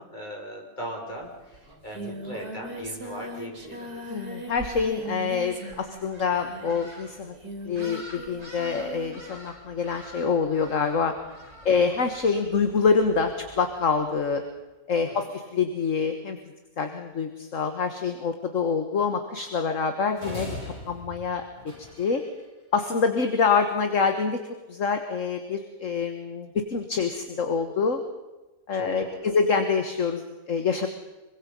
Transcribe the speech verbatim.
eee, dağda, eee, mutlu eden bir yanı var diyebilirim. Hımm, her şeyin, eee, aslında o giysi hafifliği dediğinde, eee, insanın aklına gelen şey o oluyor galiba. Eee, her şeyin, duyguların da çıplak kaldığı, eee, hafiflediği hem fiziksel hem duygusal her şeyin ortada olduğu ama kışla beraber yine bir kapanmaya geçtiği, aslında birbiri ardına geldiğinde çok güzel, eee, bir, emm, ritim içerisinde olduğu, eee, bir gezegende yaşıyoruz, eee, yaşa